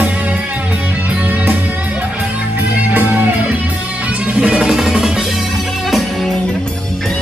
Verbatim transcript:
(no speech)